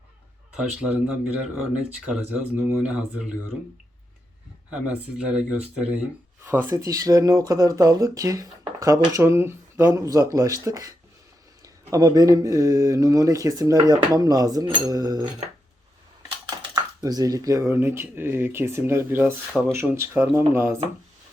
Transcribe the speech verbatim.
taşlarından birer örnek çıkaracağız. Numune hazırlıyorum. Hemen sizlere göstereyim. Faset işlerine o kadar daldık ki kaboçondan uzaklaştık. Ama benim e, numune kesimler yapmam lazım. E, özellikle örnek e, kesimler biraz kaboçon çıkarmam lazım.